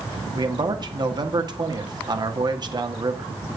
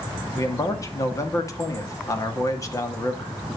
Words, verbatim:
We embarked November twentieth on our voyage down the river.